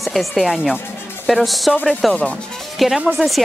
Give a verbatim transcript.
este año. Pero sobre todo, queremos desear